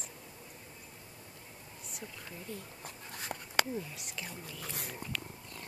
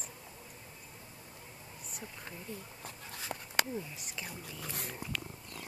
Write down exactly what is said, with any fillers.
So pretty. Ooh, scout man.